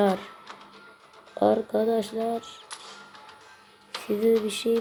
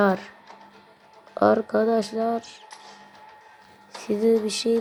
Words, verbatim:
Arkadaşlar size bir şey